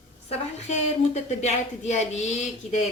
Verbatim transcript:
صباح الخير متتبعات ديالي، كي دايرين؟